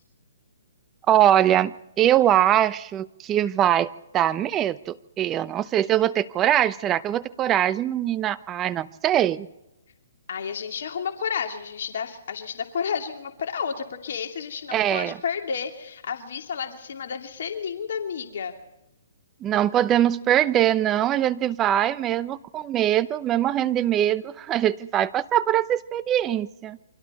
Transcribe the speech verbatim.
Olha, eu acho que vai dar medo. Eu não sei se eu vou ter coragem. Será que eu vou ter coragem, menina? Ai, não sei. Aí a gente arruma coragem, a gente dá, a gente dá coragem uma pra outra, porque esse a gente não pode É, perder. A vista lá de cima deve ser linda, amiga. não podemos perder, não. A gente vai, mesmo com medo, mesmo morrendo de medo, a gente vai passar por essa experiência.